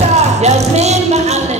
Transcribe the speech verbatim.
Yasmin Mohammed.